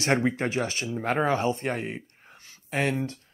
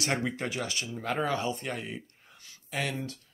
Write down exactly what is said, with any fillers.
had weak digestion, no matter how healthy I ate. And